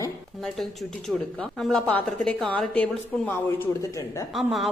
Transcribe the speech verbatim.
നന്നായിട്ടൊന്ന് ചുറ്റിച്ചു കൊടുക്കുക. നമ്മൾ ആ പാത്രത്തിലേക്ക് ആറ് ടേബിൾ സ്പൂൺ മാവ് ഒഴിച്ചു കൊടുത്തിട്ടുണ്ട്. ആ മാവ്